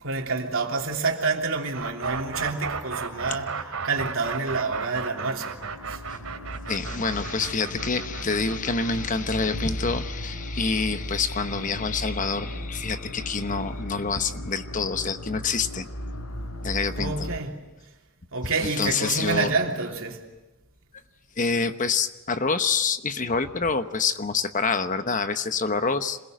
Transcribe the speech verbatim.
Con el calentado pasa exactamente lo mismo. No hay mucha gente que consuma calentado en la hora del almuerzo. Sí, bueno, pues fíjate que te digo que a mí me encanta el gallo pinto y pues cuando viajo a El Salvador, fíjate que aquí no, no lo hacen del todo, o sea, aquí no existe el gallo pinto. Ok, okay. ¿Y entonces, qué consumen yo, allá entonces? Eh, pues arroz y frijol, pero pues como separado, ¿verdad? A veces solo arroz,